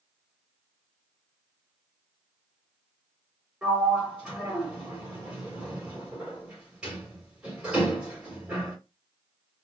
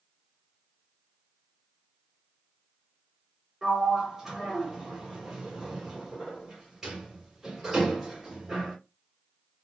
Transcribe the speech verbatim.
(no speech)